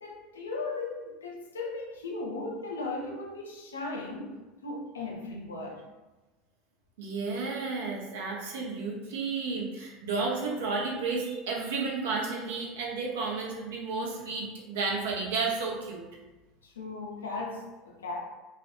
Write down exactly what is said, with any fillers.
that you know that they'll still be cute. The loyalty would be shine through every word. Yes, absolutely. Dogs would probably praise everyone constantly, and their comments would be more sweet than funny. They are so cute. True, cats, cats